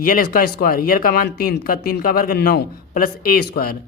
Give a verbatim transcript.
यल इसका स्क्वायर, यल का मान तीन का तीन का वर्ग नौ प्लस ए स्क्वायर